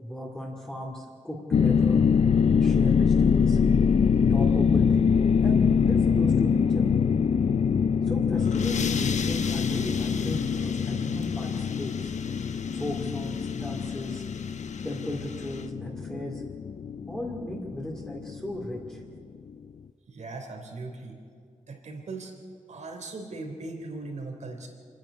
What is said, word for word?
work on farms, cook together, share vegetables, talk openly, and live close to each other. So festivals in Indian family vibrant because everyone participates. Folk songs, dances, temple rituals, and fairs all make village life so rich. Yes, absolutely. The temples also play a big role in our culture.